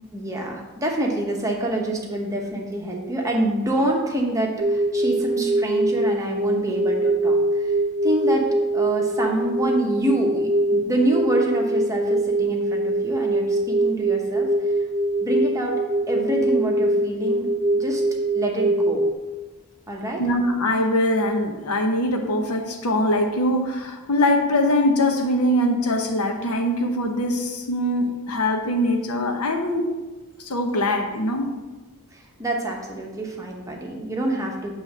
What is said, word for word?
Yeah, definitely. The psychologist will definitely help you. And don't think that she's some stranger and I won't be able to talk. Think that uh, someone you, the new version of yourself is sitting in front of you and you're speaking to yourself. Bring it out, everything what you're feeling, just let it go. All right? Yeah, I will, and I need a perfect strong like you, like present, just willing and just life. Thank you for this mm, helping nature. I'm so glad, you know. That's absolutely fine, buddy. You don't have to